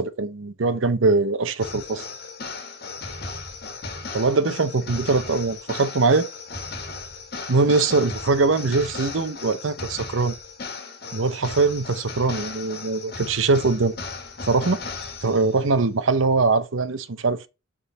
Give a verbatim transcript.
ده كان بيقعد جنب اشرف في الفصل. فالواد ده بيفهم في الكمبيوتر طبعا، فخدته معايا. المهم يسطا المفاجأة بقى مش جيرس زيدو وقتها كان سكران. الواد حرفيا كان سكران يعني ما ما كانش شايف قدامه. فرحنا رحنا المحل اللي هو عارفه يعني اسمه مش عارف